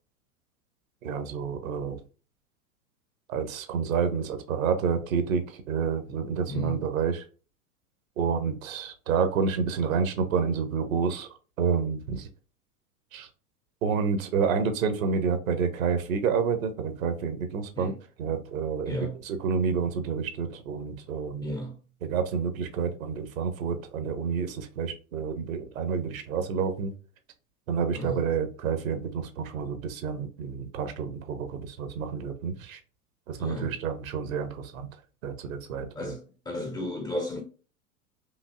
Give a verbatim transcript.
Ja, also, äh als Consultants, als Berater tätig, äh, im internationalen Mhm. Bereich. Und da konnte ich 'n bisschen reinschnuppern in so Büros. Ähm, und, äh, ein Dozent von mir, der hat bei der KfW gearbeitet, bei der KfW Mhm. Entwicklungsbank. Der hat, äh, Ja. Entwicklungsökonomie bei uns unterrichtet und, ähm, Ja. da gab's 'ne Möglichkeit, und in Frankfurt an der Uni ist es gleich, äh, über einmal über die Straße laufen. Dann habe ich da bei Ah. der KfW Entwicklungsbank schon mal so 'n bisschen 'n paar Stunden pro Woche bisschen was machen dürfen. Das war natürlich Ja. dann schon sehr interessant, äh, zu der Zeit, äh Also also, du du hast dann